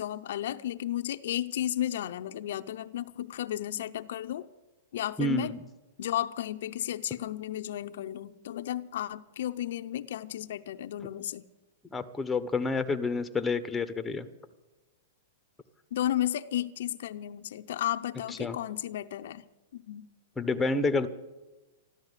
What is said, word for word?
Job अलग, लेकिन मुझे एक चीज में जाना है, मतलब या तो मैं अपना खुद का बिजनेस सेटअप कर दूं या फिर मैं हम्म। जॉब कहीं पे किसी अच्छी कंपनी में ज्वाइन कर लूं। तो मतलब आपके ओपिनियन में क्या चीज बेटर है दोनों में से? आपको जॉब करना है या फिर बिजनेस, पहले क्लियर करिए। दोनों में से एक चीज करनी है मुझे, तो आप बताओ कि अच्छा, कौन सी बेटर है। हम्म। तो डिपेंड कर